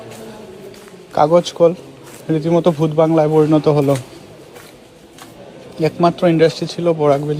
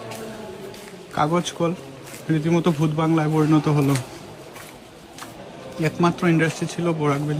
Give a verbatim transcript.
কাগজ কল রীতিমতো ভূত বাংলায় পরিণত হলো। একমাত্র ইন্ডাস্ট্রি ছিল বরাক ভ্যালি।